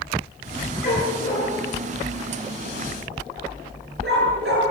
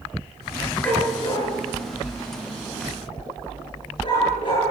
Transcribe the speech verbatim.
(no speech)